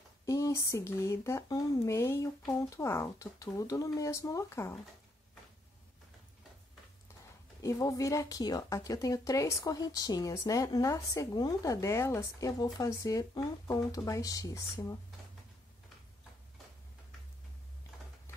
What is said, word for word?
E em seguida, um meio ponto alto, tudo no mesmo local. E vou vir aqui, ó, aqui eu tenho três correntinhas, né? Na segunda delas, eu vou fazer um ponto baixíssimo.